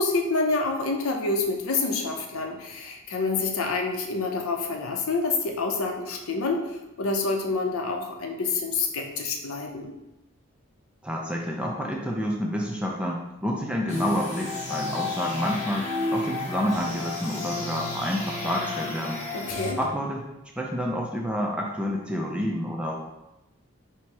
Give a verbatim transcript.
sieht man ja auch Interviews mit Wissenschaftlern. Kann man sich da eigentlich immer darauf verlassen, dass die Aussagen stimmen, oder sollte man da auch ein bisschen skeptisch bleiben? Tatsächlich, auch bei Interviews mit Wissenschaftlern lohnt sich ein genauer Blick, weil Aussagen manchmal aus dem Zusammenhang gerissen oder sogar vereinfacht dargestellt werden. Okay. Fachleute sprechen dann oft über aktuelle Theorien oder